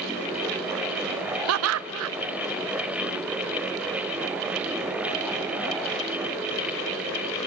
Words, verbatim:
(no speech)